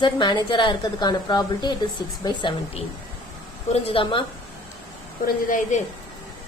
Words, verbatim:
Z மேனேஜரா இருக்கிறதுக்கான probability it is six by seventeen. புரிஞ்சுதாமா? புரிஞ்சுதா இது?